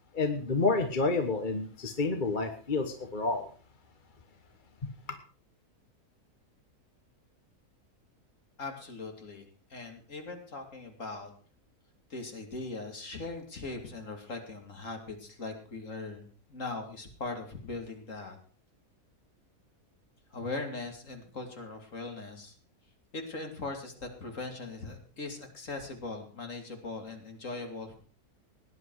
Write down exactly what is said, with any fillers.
and the more enjoyable and sustainable life feels overall. Absolutely. And even talking about these ideas, sharing tips and reflecting on habits like we are now is part of building that awareness and culture of wellness. It reinforces that prevention is, is accessible, manageable, and enjoyable